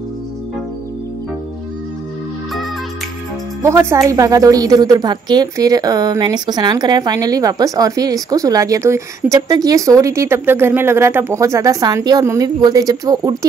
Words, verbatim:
बहुत सारी भागा दौड़ी इधर उधर भाग के फिर आ, मैंने इसको स्नान कराया फाइनली वापस और फिर इसको सुला दिया। तो जब तक ये सो रही थी तब तक घर में लग रहा था बहुत ज़्यादा शांति और मम्मी भी बोलते जब वो उठती